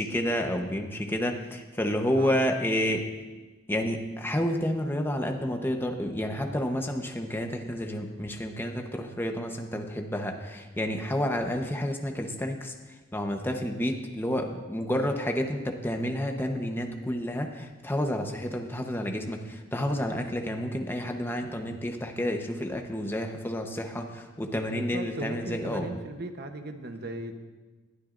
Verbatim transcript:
كده او بيمشي كده. فاللي هو إيه يعني حاول تعمل رياضة على قد ما تقدر، يعني حتى لو مثلا مش في امكانياتك تنزل جيم، مش في امكانياتك تروح رياضة مثلا انت بتحبها، يعني حاول على الاقل في حاجة اسمها كاليستانكس لو عملتها في البيت، اللي هو مجرد حاجات انت بتعملها تمرينات كلها تحافظ على صحتك، تحافظ على جسمك، تحافظ على اكلك. يعني ممكن اي حد معاه انترنت يفتح كده يشوف الاكل وازاي يحافظ على الصحة والتمارين دي اللي بالظبط، بتعمل وممكن ازاي. تمارين اه في البيت عادي جدا، زي